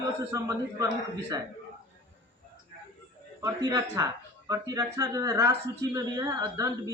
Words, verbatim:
से संबंधित प्रमुख विषय प्रतिरक्षा। प्रतिरक्षा जो है राज्य सूची में भी है और दंड